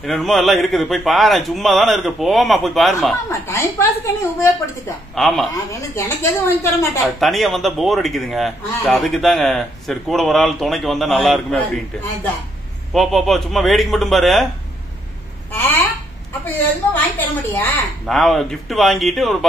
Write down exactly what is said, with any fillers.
என்னமோ எல்லாம் இருக்குது, போய் பாரு. சும்மா தானே இருக்கு, போமா போய் பாருமா. டைம் பாஸ்க்கு நீ உபயோகப்படுத்திக்க. ஆமா, எனக்கு எதுவும் வாங்கி தர மாட்டேன். தனியா வந்தா போர் அடிக்குதுங்க, அதுக்கு தாங்க சரி கூட ஒரு ஆள் துணைக்கு வந்தா நல்லா இருக்குமே அப்படின்ட்டு. போ போ போ, சும்மா வேடிக்கை மட்டும் பாரு. அப்ப எதுவும் வாங்கி தர முடியா? நான் கிஃப்ட் வாங்கிட்டு ஒரு